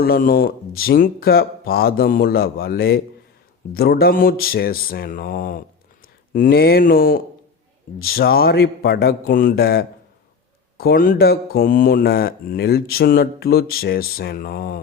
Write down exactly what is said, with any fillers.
జింక పాదముల వలె దృఢము చేసెను. నేను జారి పడకుండా కొండ కొమ్మున నిల్చున్నట్లు చేసెను.